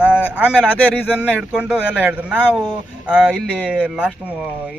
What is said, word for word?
ಆಮೇಲೆ ಅದೇ ರೀಸನ್ನ ಹಿಡ್ಕೊಂಡು ಎಲ್ಲ ಹೇಳಿದ್ರು. ನಾವು ಇಲ್ಲಿ ಲಾಸ್ಟ್